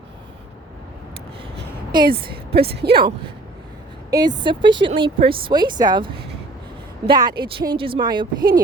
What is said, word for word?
is, you know, is sufficiently persuasive that it changes my opinion.